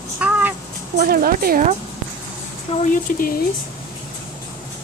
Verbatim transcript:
Hi. Well, hello there. How are you today?